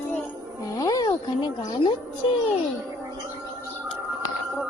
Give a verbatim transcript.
হ্যাঁ, ওখানে গান হচ্ছে।